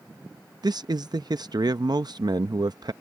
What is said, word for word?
This is the history of most men who have